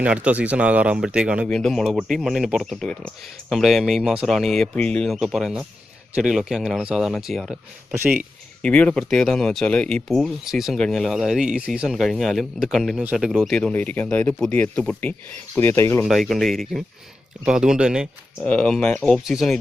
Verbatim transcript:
അടുത്ത സീസൺ ആകാറാകുമ്പോഴത്തേക്കാണ് വീണ്ടും മുള പൊട്ടി മണ്ണിന് പുറത്തോട്ട് വരുന്നത്. നമ്മുടെ മെയ് മാസം റാണി ഏപ്രിലിൽ എന്നൊക്കെ പറയുന്ന ചെടികളൊക്കെ അങ്ങനെയാണ് സാധാരണ ചെയ്യാറ്. പക്ഷേ ഇവയുടെ പ്രത്യേകത എന്ന് വെച്ചാൽ ഈ പൂ സീസൺ കഴിഞ്ഞാൽ, അതായത് ഈ സീസൺ കഴിഞ്ഞാലും ഇത് കണ്ടിന്യൂസ് ആയിട്ട് ഗ്രോത്ത് ചെയ്തുകൊണ്ടേയിരിക്കും. അതായത് പുതിയ എത്ത് പൊട്ടി പുതിയ തൈകൾ ഉണ്ടായിക്കൊണ്ടേയിരിക്കും. അപ്പോൾ അതുകൊണ്ട് തന്നെ ഓഫ് സീസൺ